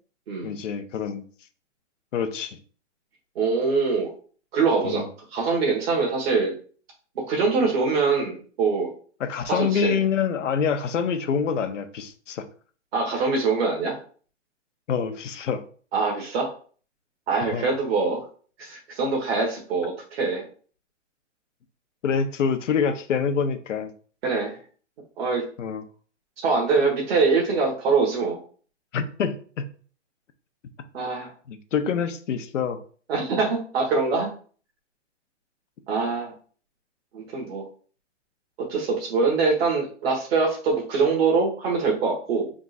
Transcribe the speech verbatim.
음. 이제 그런 그렇지. 오, 글로 가보자. 가성비 괜찮으면 사실 뭐 그 정도로 좋으면 뭐 아, 다 좋지. 가성비는 아니야. 가성비 좋은 건 아니야. 비싸. 아, 가성비 좋은 건 아니야? 어, 비싸. 아, 비싸? 아, 어, 그래도 뭐 그 정도 가야지 뭐 어떡해. 그래. 두, 둘이 같이 내는 거니까. 그래. 어, 어. 저 안 되면 밑에 일 등가 바로 오지 뭐. 아, 쫓겨날 수도 있어. 아 그런가? 아, 아무튼 뭐 어쩔 수 없지 뭐. 근데 일단 라스베가스도 뭐 그 정도로 하면 될 것 같고.